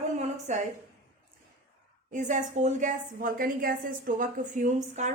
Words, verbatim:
carbon monoxide is as coal gas, volcanic gases, tobacco fumes.